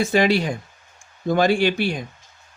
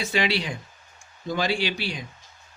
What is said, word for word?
श्रेणी है जो हमारी एपी है